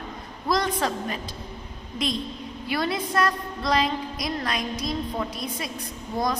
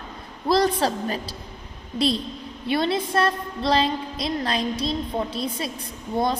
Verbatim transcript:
will submit. D. UNICEF blank in nineteen forty-six was